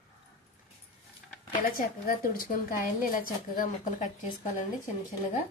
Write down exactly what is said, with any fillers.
ఇలా చక్కగా తుడుచుకున్న కాయల్ని ఇలా చక్కగా ముక్కలు కట్ చేసుకోవాలండి చిన్న చిన్నగా.